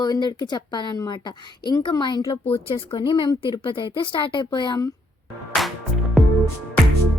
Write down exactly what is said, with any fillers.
గోవిందుడికి చెప్పానమాట. ఇంకా మా ఇంట్లో పూజ చేసుకొని మేము తిరుపతి అయితే స్టార్ట్ అయిపోయాం.